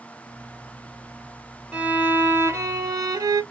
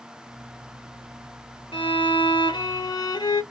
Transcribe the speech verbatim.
(no speech)